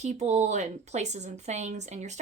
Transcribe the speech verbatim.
people and places and things, and you're starting